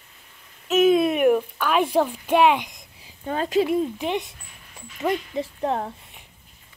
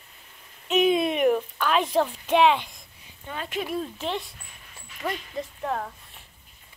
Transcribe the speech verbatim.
Ew, eyes of death. Now I could use this to break the stuff.